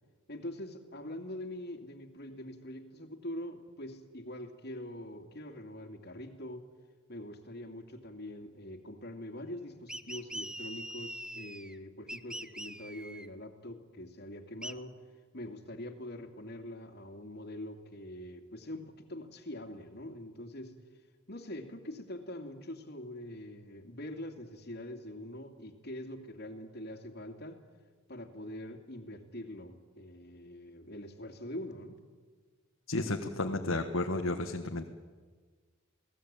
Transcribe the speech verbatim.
Entonces, hablando de, mi, de, mi proy- de mis proyectos a futuro, pues igual quiero, quiero renovar mi carrito. Me gustaría mucho también eh, comprarme varios dispositivos electrónicos. Eh, por ejemplo, te comentaba yo de la laptop que se había quemado. Me gustaría poder reponerla a un modelo que pues sea un poquito más fiable, ¿no? Entonces, no sé, creo que se trata mucho sobre ver las necesidades de uno y qué es lo que realmente le hace falta para poder invertirlo, eh, el esfuerzo de uno, ¿no? Sí, estoy totalmente de acuerdo. Yo recientemente